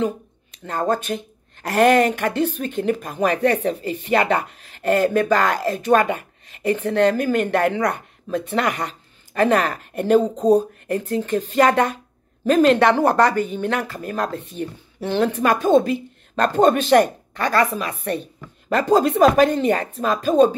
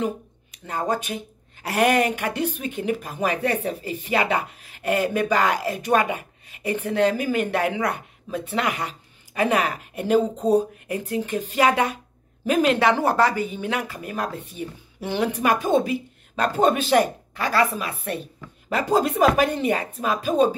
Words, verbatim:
no na watching eh ka this week ni pa ho there's a fiada eh meba edwoada entina me me ndanra metna ha ana enewuko entinka fiada me me nda no waba be yimi na nka me ma ba fie ntima pa obi ma pa obi hye ka ga asema sei ma pa obi se ma pa ni nia ntima pa obi